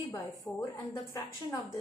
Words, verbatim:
by four, and the fraction of this